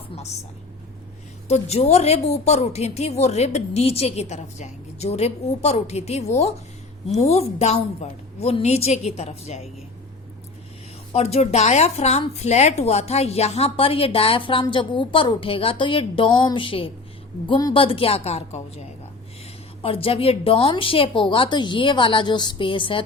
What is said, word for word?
Muscle. तो जो rib ऊपर उठी थी वो रिब नीचे की तरफ जाएंगी, जो रिब ऊपर उठी थी वो मूव डाउनवर्ड, वो नीचे की तरफ जाएगी। और जो डायाफ्राम फ्लैट हुआ था, यहां पर ये डायाफ्राम जब ऊपर उठेगा तो ये डोम शेप, गुंबद के आकार का हो जाएगा। और जब ये डोम शेप होगा तो ये वाला जो स्पेस है